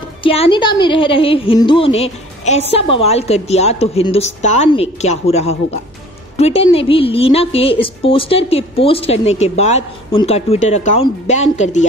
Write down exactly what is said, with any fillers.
Canada में रह रहे हिंदुओं ने ऐसा बवाल कर दिया तो हिंदुस्तान में क्या हो रहा होगा। ट्विटर ने भी लीना के इस पोस्टर के पोस्ट करने के बाद उनका ट्विटर अकाउंट बैन कर दिया।